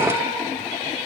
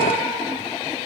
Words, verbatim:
(no speech)